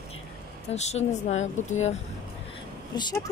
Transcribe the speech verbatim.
Так що не знаю, буду я прощатися.